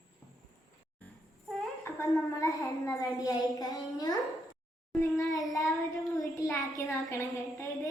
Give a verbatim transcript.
അപ്പം നമ്മളെ henna ready ആയി കഴിഞ്ഞു. നിങ്ങൾ എല്ലാവരും വീട്ടിലാക്കി നോക്കണം കേട്ടോ. ഇത്